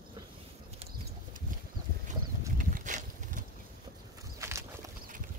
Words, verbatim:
(no speech)